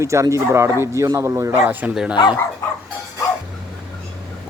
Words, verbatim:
ਚਰਨਜੀਤ ਬਰਾੜ ਵੀਰ ਜੀ ਉਹਨਾਂ ਵੱਲੋਂ ਜਿਹੜਾ ਰਾਸ਼ਨ ਦੇਣਾ ਹੈ।